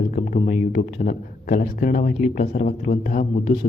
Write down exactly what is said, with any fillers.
Welcome to my YouTube channel. Colours Kannada ವಾಹಿನಿಯಲ್ಲಿ ಪ್ರಸಾರವಾಗ್ತಿರುವಂತಹ ಮುದ್ದು